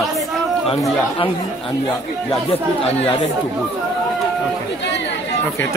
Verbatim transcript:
And we are angry, and we are, we are desperate, and we are ready to vote. Okay. Okay.